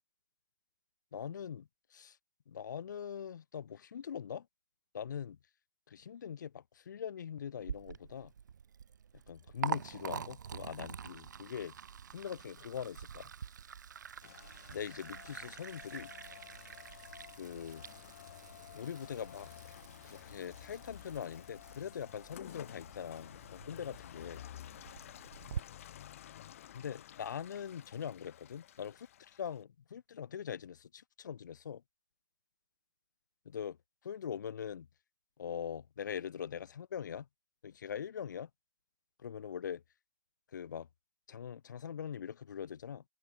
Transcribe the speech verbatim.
나는 나는 나 뭐 힘들었나? 나는 그 힘든 게 막 훈련이 힘들다 이런 거보다 약간 근무 지루한 거? 그거 아 난 그게 힘든 것 중에 그거 하나 있었다. 내 이제 미쿠스 선임들이 그 우리 부대가 막 그렇게 타이트한 편은 아닌데 그래도 약간 선임들은 다 있잖아. 그런 꼰대 같은 게. 근데 나는 전혀 안 그랬거든. 나는 후임들이랑 후임들이랑 되게 잘 지냈어. 친구처럼 지냈어. 그래도 후임들 오면은 어 내가 예를 들어 내가 상병이야. 걔가 일병이야. 그러면은 원래 그 막 장 장상병님 이렇게 불러야 되잖아.